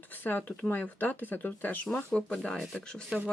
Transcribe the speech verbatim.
все тут має вдатися, тут теж мах випадає, так що все